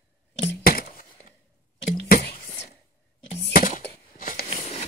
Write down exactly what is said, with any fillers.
cinco, seis, siete,